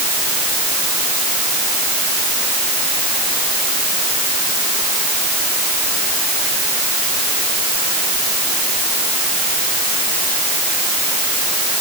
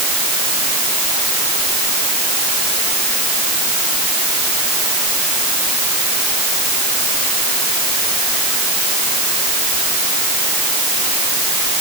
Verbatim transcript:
(no speech)